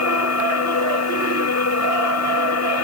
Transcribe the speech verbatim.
(no speech)